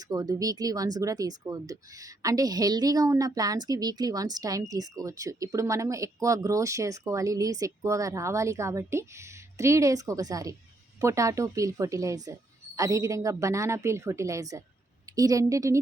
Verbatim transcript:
తీసుకోవద్దు. Weekly once కూడా తీసుకోవద్దు. అంటే హెల్తీగా ఉన్న ప్లాంట్స్‌కి వీక్లీ వన్స్ టైం తీసుకోవచ్చు. ఇప్పుడు మనము ఎక్కువ గ్రోత్ చేసుకోవాలి, లీవ్స్ ఎక్కువగా రావాలి కాబట్టి త్రీ డేస్కి ఒకసారి పొటాటో పీల్ ఫర్టిలైజర్, అదేవిధంగా బనానా పీల్ ఫర్టిలైజర్, ఈ రెండిటిని